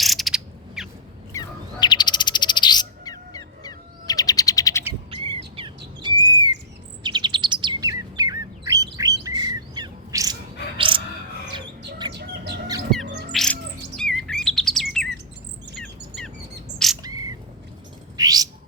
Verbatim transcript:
(no speech)